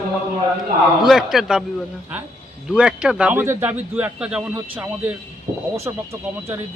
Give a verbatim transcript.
দু একটা দাবি, দু একটা দাবি আমাদের দাবি দু একটা যেমন হচ্ছে আমাদের অবসরপ্রাপ্ত কর্মচারী